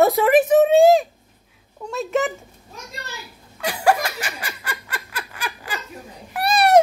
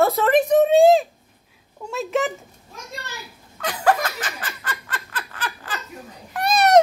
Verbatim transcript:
Oh, sorry, sorry. Oh my God. What do you mean?